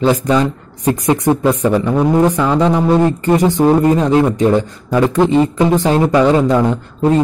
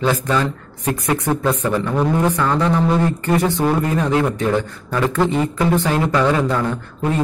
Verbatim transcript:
Less than six X plus seven. നമ്മൾ ഒന്നുകൂടെ സാധാരണ നമ്മളൊരു ഇക്വേഷൻ സോൾവ് ചെയ്യുന്ന അതേ മെത്തേഡ്, നടുക്ക് ഈക്വൽ ടു സൈന് പകരം എന്താണ് ഒരു